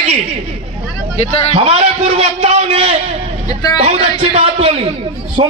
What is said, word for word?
हमारे पूर्ववक्ताओं ने बहुत अच्छी बात बोली।